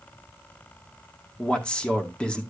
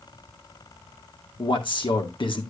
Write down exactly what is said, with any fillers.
What's your business?